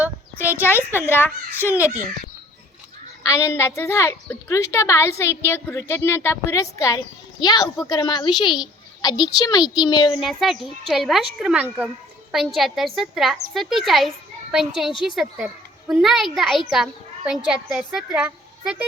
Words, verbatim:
त्रेचाळीस पंधरा शून्य तीन. आनंदाचं झाड उत्कृष्ट बालसाहित्य कृतज्ञता पुरस्कार या उपक्रमाविषयी अधिकची माहिती मिळवण्यासाठी चलभाष क्रमांक पंच्याहत्तर सतरा सत्तेचाळीस पंच्याऐंशी सत्तर. पुन्हा एकदा ऐका पंच्याहत्तर सतरा सत्ते